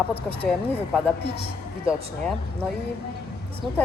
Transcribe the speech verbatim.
A pod kościołem nie wypada pić widocznie, no i smutek.